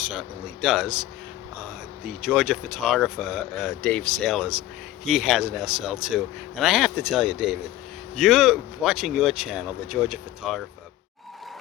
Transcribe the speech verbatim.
certainly does. Uh, the Georgia photographer, uh, Dave Sailors, he has an S L too. And I have to tell you, David, you're watching your channel, the Georgia Photographer.